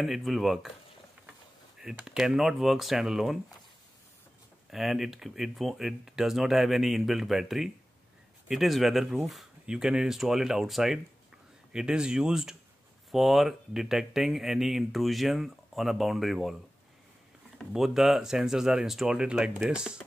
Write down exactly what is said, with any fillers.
and it will work. It cannot work standalone, and it it it does not have any inbuilt battery. It is weatherproof. You can install it outside. It is used for detecting any intrusion on a boundary wall. Both the sensors are installed it like this.